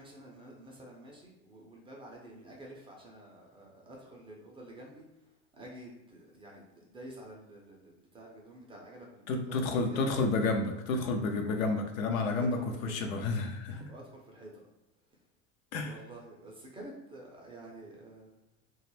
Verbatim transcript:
ماشي انا مثلا ماشي والباب على يمين، اجي الف عشان ادخل الاوضه اللي جنبي، اجي يعني دايس على بتاع الجدون بتاع العجله، تدخل تدخل بجنبك تدخل بجنبك تنام على جنبك وتخش بقى وادخل في الحيطه والله. بس كانت يعني